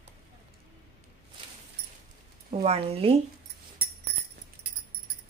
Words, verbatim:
only